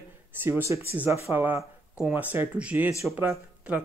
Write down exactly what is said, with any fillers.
se você precisar falar com uma certa urgência ou para tratar